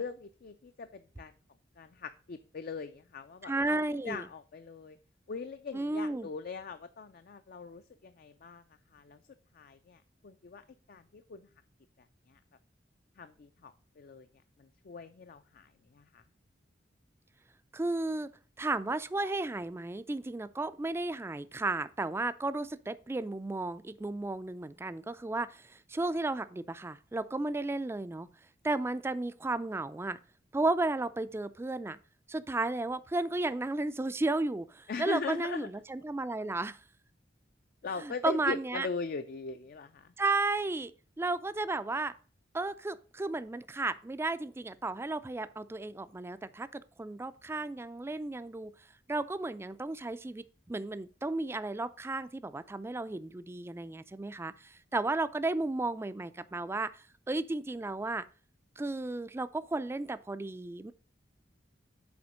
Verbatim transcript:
เลือกวิธีที่จะเป็นการของการหักดิบไปเลยอย่างเงี้ยค่ะว่าแบใชบเอาทุกอย่าง่ออกไปเลยอุ๊ยแล้วอย่าอืงงี้อยากรู้มเลยอะค่ะว่าตอนนั้นน่ะเรารู้สึกยังไงบ้างอะคะแล้วสุดท้ายเนี่ยคุณคิดว่าไอ้การที่คุณหักดิบแบบเนี้ยแบบทำ ดีท็อกซ์ ไปเลยเนี่ยมันช่วยให้เราหายไหมอะคะคือถามว่าช่วยให้หายไหมจริงๆแล้วก็ไม่ได้หายขาดแต่ว่าก็รู้สึกได้เปลี่ยนมุมมองอีกมุมมองหนึ่งเหมือนกันก็คือว่าช่วงที่เราหักดิบอะค่ะเราก็ไม่ได้เล่นเลยเนาะแต่มันจะมีความเหงาอะเพราะว่าเวลาเราไปเจอเพื่อนน่ะสุดท้ายแล้วอะเพื่อนก็ยังนั่งเล่น โซเชียล อยู่แล้วเราก็นั่งอยู่แล้วฉันทำอะไรล่ะ เราก็ ปจะหยิบระมาณเนี้ย มาดูอยู่ดีอย่างงี้เหรอคะใช่เราก็จะแบบว่าเออคือคือเหมือนมันขาดไม่ได้จริงๆอะต่อให้เราพยายามเอาตัวเองออกมาแล้วแต่ถ้าเกิดคนรอบข้างยังเล่นยังดูเราก็เหมือนยังต้องใช้ชีวิตเหมือนเหมือนต้องมีอะไรรอบข้างที่แบบว่าทำให้เราเห็นอยู่ดีอะไรอย่างเงี้ยใช่ไหมคะแต่ว่าเราก็ได้มุมมองใหม่ๆกลับมาว่าเฮ้ยจริงๆแล้วอะคือเราก็ควรเล่นแต่พอดี